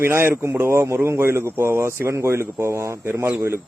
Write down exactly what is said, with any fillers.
விநாயகர் கும்பிடுவோம், முருகன் கோயிலுக்கு போவோம், சிவன் கோயிலுக்கு போவோம், பெருமாள் கோயிலுக்கு